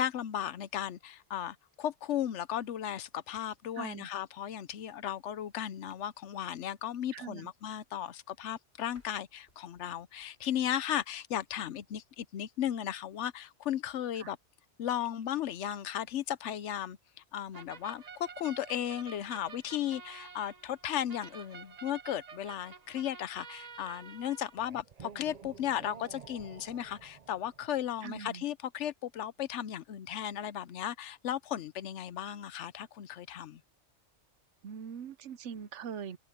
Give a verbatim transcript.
ยากลำบากในการอ่าควบคุมแล้วก็ดูแลสุขภาพด้วยค่ะนะคะเพราะอย่างที่เราก็รู้กันนะว่าของหวานเนี่ยก็มีผลค่ะมากๆต่อสุขภาพร่างกายของเราทีเนี้ยค่ะอยากถามอีกนิดอีกนิดหนึ่งอะนะคะว่าคุณเคยแบบค่ะลองบ้างหรือยังคะที่จะพยายามอ่าเหมือนแบบว่าควบคุมตัวเองหรือหาวิธีอ่าทดแทนอย่างอื่นเมื่อเกิดเวลาเครียดอะค่ะอ่าเนื่องจากว่าแบบพอเครียดปุ๊บเนี่ยเราก็จะกินใช่ไหมคะแต่ว่าเคยลองไหมคะที่พอเครียดปุ๊บแล้วไปทำอย่างอื่นแทนอะไรแบบเนี้ย แล้วผลเป็นยังไงบ้างอะคะถ้าคุณเคยทำอืมจริงๆเคย